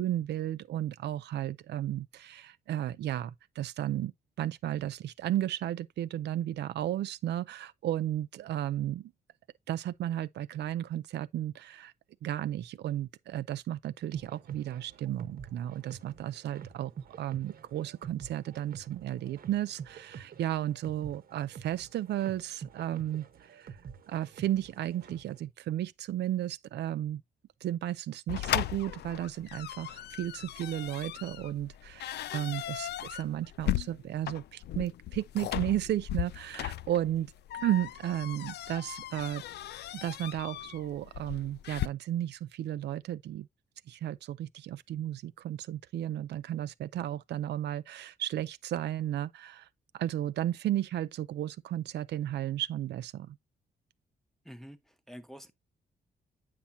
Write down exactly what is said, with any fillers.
Bühnenbild und auch halt, ähm, äh, ja, dass dann manchmal das Licht angeschaltet wird und dann wieder aus, ne? Und, ähm, das hat man halt bei kleinen Konzerten gar nicht. Und, äh, das macht natürlich auch wieder Stimmung, ne? Und das macht das halt auch, ähm, große Konzerte dann zum Erlebnis. Ja, und so, äh, Festivals, ähm, äh, finde ich eigentlich also, für mich zumindest, ähm, sind meistens nicht so gut, weil da sind einfach viel zu viele Leute und, ähm, das ist dann manchmal auch so eher so Picknick picknickmäßig, ne? Und, ähm, dass äh, dass man da auch so ähm, ja, dann sind nicht so viele Leute, die sich halt so richtig auf die Musik konzentrieren und dann kann das Wetter auch dann auch mal schlecht sein, ne? Also, dann finde ich halt so große Konzerte in Hallen schon besser. Mhm. Ja, in großen